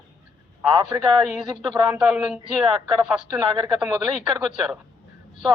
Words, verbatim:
Africa Egypt ప్రాంతాల నుంచి అక్కడ ఫస్ట్ నాగరికత మొదలై ఇక్కడికి వచ్చారు.